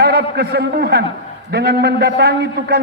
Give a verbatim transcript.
harap kesembuhan dengan mendatangi tukang